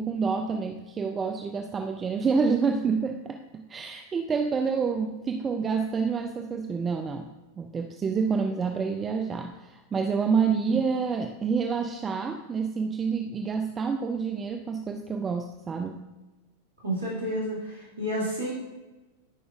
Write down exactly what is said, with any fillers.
com dó também, porque eu gosto de gastar meu dinheiro viajando. Então, quando eu fico gastando demais essas coisas, eu digo, não, não, eu preciso economizar para ir viajar. Mas eu amaria relaxar nesse sentido e, e gastar um pouco de dinheiro com as coisas que eu gosto, sabe? Com certeza. E assim,